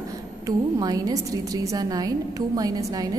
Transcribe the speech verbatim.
two minus three threes are nine, two minus nine is